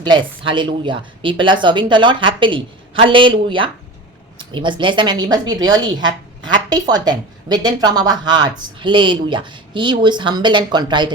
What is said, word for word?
bless. Hallelujah. People are serving the Lord happily. Hallelujah. We must bless them and we must be really happy. Happy for them within from our hearts. Hallelujah. He who is humble and contrite